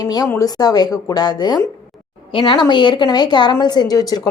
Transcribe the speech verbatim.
சேமியா முழுசாக வேகக்கூடாது. ஏன்னா நம்ம ஏற்கனவே கேரமல் செஞ்சு வச்சுருக்கோம்